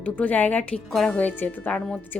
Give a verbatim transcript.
দুটো জায়গা ঠিক করা হয়েছে, তো তার মধ্যে যে